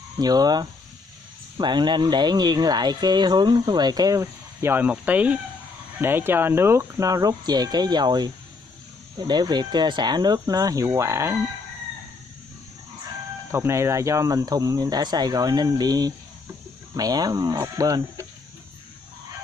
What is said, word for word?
nhựa. Bạn nên để nghiêng lại cái hướng về cái dòi một tí để cho nước nó rút về cái dòi, để việc xả nước nó hiệu quả. Thùng này là do mình thùng đã xài rồi nên bị mẻ một bên.